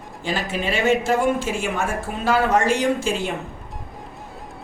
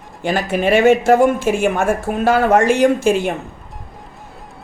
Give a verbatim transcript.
எனக்கு நிறைவேற்றவும் தெரியும், அதற்கு உண்டான வழியும் தெரியும்.